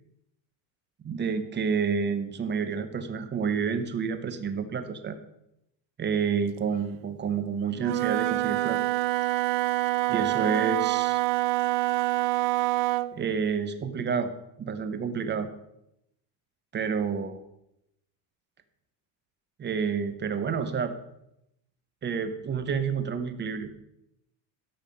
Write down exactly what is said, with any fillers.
de que en su mayoría las personas como viven su vida persiguiendo plata, o sea, eh, con, con, como con mucha ansiedad de conseguir plata. Y eso es, eh, es complicado, bastante complicado, pero, eh, pero bueno, o sea, eh, uno tiene que encontrar un equilibrio.